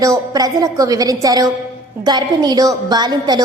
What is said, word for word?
ప్రజలకు వివరించారు. గర్భిణీలు, బాలింతలు